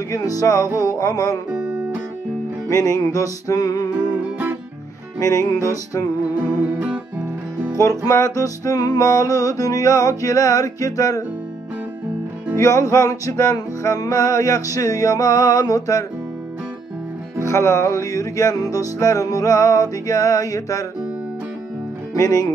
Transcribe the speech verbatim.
Gün sağ aman mening dostum, mening dostum. Korkma dostum, malı dünya keler keter. Yolg'onchidan hamma yaxshi yomon o'tar. Halal yurgan do'stlar murodiga yetar. Mening